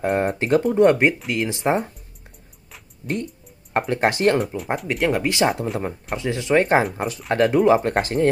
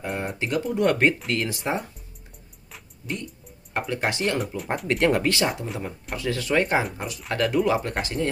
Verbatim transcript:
uh, tiga puluh dua bit diinstal di aplikasi yang enam puluh empat bit, ya nggak bisa teman-teman, harus disesuaikan, harus ada dulu aplikasinya